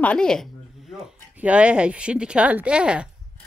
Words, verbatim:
Ali. Ja, şimdi geldi.